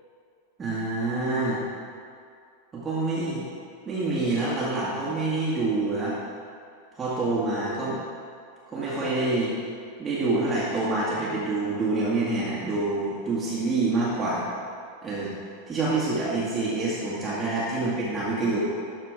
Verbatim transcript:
อาแล้วก็ไม่ไม่มีแล้วหลังๆก็ไม่ได้ดูแล้วพอโตมาก็ก็ไม่ค่อยได้ได้ดูเท่าไรโตมาจะไปเป็นดูดูแนวเนี้ยแทนอะดูดูซีรีส์มากกว่าเออที่ชอบที่สุดอะ เอ็น ซี ไอ เอส ผมจำได้แล้วที่มันเป็นนาวิกโยธิน